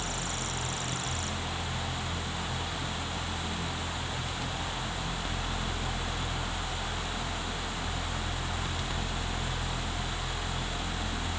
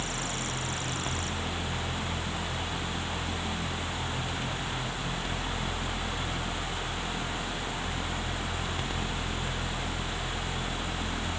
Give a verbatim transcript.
(no speech)